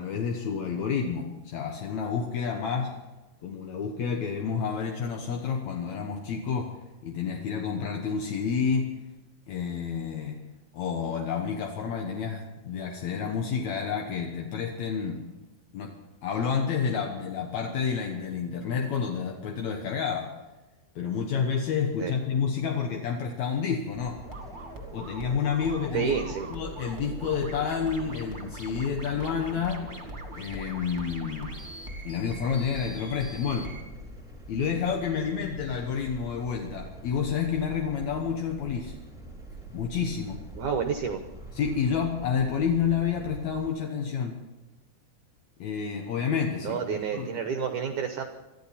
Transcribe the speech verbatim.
a través de su algoritmo, o sea, hacer una búsqueda más como la búsqueda que debemos haber hecho nosotros cuando éramos chicos y tenías que ir a comprarte un C D, eh, o la única forma que tenías de acceder a música era que te presten. No, hablo antes de la, de la parte de la, de la internet cuando te, después te lo descargaba, pero muchas veces escuchaste sí. música porque te han prestado un disco, ¿no? O tenías un amigo que tenía sí, sí. el disco de tal, el C D de tal banda, eh, y la única forma que tenía era que te lo presten. Bueno, y lo he dejado que me alimente el algoritmo de vuelta. Y vos sabés que me ha recomendado mucho The Police. Muchísimo. Wow, buenísimo. Sí, y yo a The Police no le había prestado mucha atención. Eh, obviamente. No, sí. tiene, tiene ritmos bien interesantes.